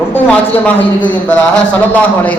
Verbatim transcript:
ரொம்பவும் ஆச்சரியமாக இருக்கிறது என்பதாக ஸல்லல்லாஹு அலைஹி